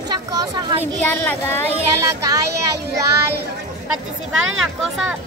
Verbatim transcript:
muchas cosas aquí. Limpiar la calle. Limpiar la calle, ayudar, participar en las cosas